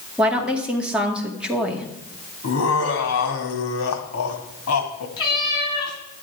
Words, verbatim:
Why don't they sing songs with joy?